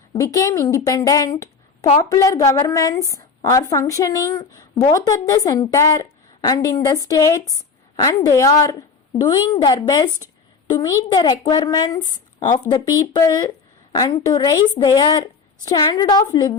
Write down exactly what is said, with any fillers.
became independent, popular governments are functioning both at the center and in the states, and they are doing their best to meet the requirements of the people and to raise their standard of living.